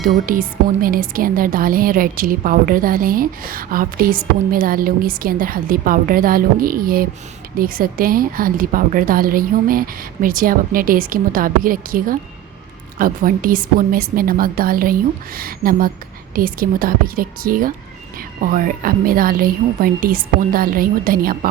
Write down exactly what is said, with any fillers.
दो टीस्पून मैंने इसके अंदर डाले हैं रेड चिली पाउडर डाले हैं। हाफ़ टी स्पून में डाल लूँगी इसके अंदर हल्दी पाउडर डालूँगी। ये देख सकते हैं हल्दी पाउडर डाल रही हूँ मैं। मिर्ची आप अपने टेस्ट के मुताबिक रखिएगा। अब वन टीस्पून में इसमें नमक डाल रही हूँ। नमक टेस्ट के मुताबिक रखिएगा। और अब मैं डाल रही हूँ वन टीस्पून डाल रही हूँ धनिया पाउडर।